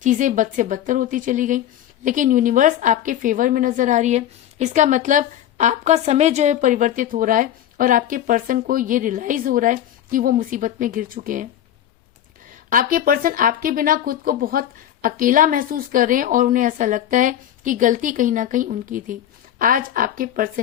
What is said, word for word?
चीजें बद से बदतर होती चली गई, लेकिन यूनिवर्स आपके फेवर में नजर आ रही है। इसका मतलब आपका समय जो है परिवर्तित हो रहा है और आपके पर्सन को ये रियलाइज हो रहा है कि वो मुसीबत में घिर चुके हैं। आपके पर्सन आपके बिना खुद को बहुत अकेला महसूस कर रहे हैं और उन्हें ऐसा लगता है कि गलती कहीं ना कहीं उनकी थी। आज आपके पर्सन